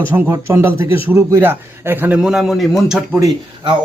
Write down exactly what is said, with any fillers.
সংকট চন্ডাল থেকে শুরু কইরা এখানে মোনামনি মনছটপুরি